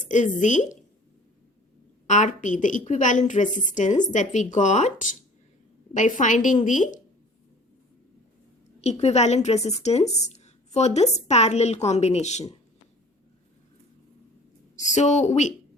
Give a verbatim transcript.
is the R P, the equivalent resistance that we got by finding the equivalent resistance for this parallel combination. So we